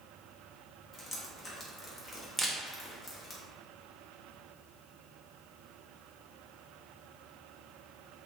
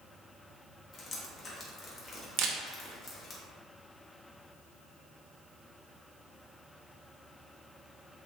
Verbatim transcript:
(no speech)